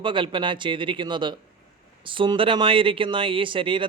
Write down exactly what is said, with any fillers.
രൂപകൽപ്പന ചെയ്തിരിക്കുന്നത്. സുന്ദരമായിരിക്കുന്ന ഈ ശരീര